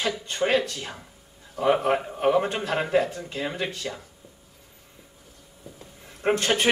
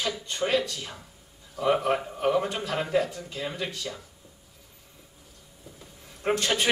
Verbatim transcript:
최초의 지향. 어, 어, 어감은 좀 다른데 하여튼 개념적 지향. 그럼 최초의